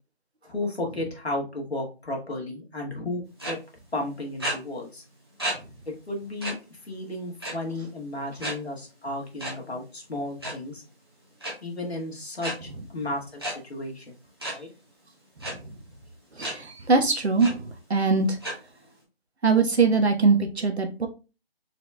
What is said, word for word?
Who forget how to walk properly and who kept bumping into walls. It would be feeling funny imagining us arguing about small things, even in such a massive situation, right? That's true. And I would say that I can picture that book